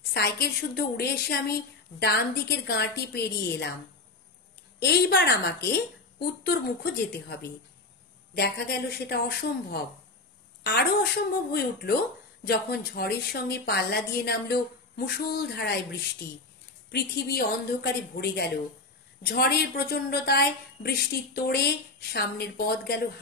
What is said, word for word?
Cycle শুদ্ধ উড়ে এসে আমি ডান দিকের গাঁটি পেরিয়ে এলাম। এইবার আমাকে উত্তর মুখ যেতে হবে। দেখা গেল সেটা অসম্ভব। আরো অসম্ভব হয়ে উঠল যখন ঝড়ের সঙ্গে পাল্লা দিয়ে নামলো মুষলধারায় বৃষ্টি। পৃথিবী অন্ধকারে ভরে গেল। ঝড়ের প্রচন্ডতায় বৃষ্টির তোড়ে সামনের পথ গেল